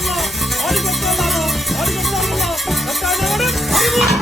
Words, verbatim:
(no speech)